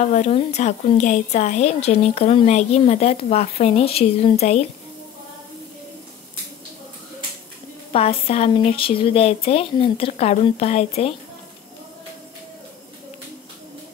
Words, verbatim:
वरून झाकून घ्यायचं आहे जेणेकरून मॅगी मधात वाफेने शिजून जाईल। पाच सहा मिनिट शिजू द्यायचे, नंतर काढून पाहायचे।